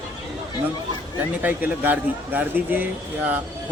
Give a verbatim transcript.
मग त्यांनी काय केलं, गारधी गारधी जे या